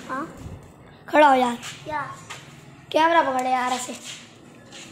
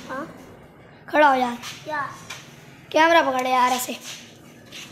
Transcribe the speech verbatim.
हाँ खड़ा हो यार, क्या कैमरा पकड़े यार ऐसे।